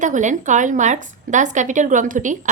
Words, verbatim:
হলেন Karl Marx Das capital গ্রন্থটি